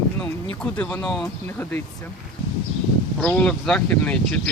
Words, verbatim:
ну, нікуди воно не годиться. Провулок Західний,